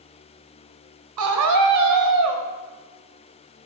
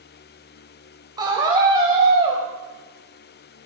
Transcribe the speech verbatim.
(no speech)